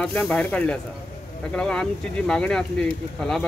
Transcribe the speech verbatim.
भायर काडले आसा ताका लागून आमची जी मागणी आसली ती फलां